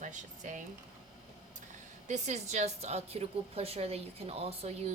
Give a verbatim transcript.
I should say. This is just a cuticle pusher that you can also use